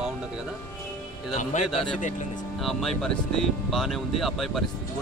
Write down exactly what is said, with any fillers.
బాగుండదు కదా. ఏదైనా ఉంటే దారి. అమ్మాయి పరిస్థితి బాగానే ఉంది, అబ్బాయి పరిస్థితి